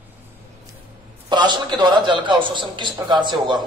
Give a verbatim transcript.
प्राशन के द्वारा जल का अवशोषण किस प्रकार से होगा?